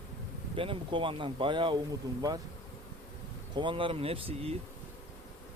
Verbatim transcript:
Benim bu kovandan bayağı umudum var. Kovanlarımın hepsi iyi.